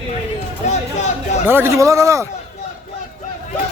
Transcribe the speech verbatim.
দাদা কিছু বলো দাদা।